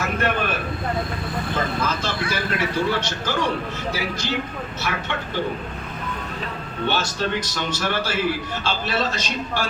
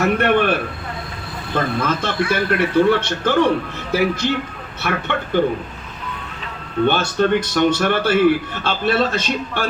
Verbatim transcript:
खांद्यावर पण माता पित्यांकडे दुर्लक्ष करून त्यांची फरफट करून वास्तविक संसारातही आपल्याला अशी